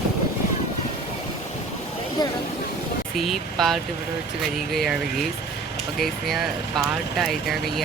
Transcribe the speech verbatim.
ഈ പാട്ട് ഇവിടെ വെച്ച് കഴിയുകയാണ് ഗെയ്സ്. അപ്പോൾ ഗെയ്സ് ഞാൻ പാട്ടായിട്ടാണ് ഈ